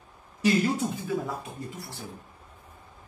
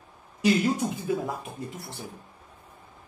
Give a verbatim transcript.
In YouTube, today my laptop here two four seven.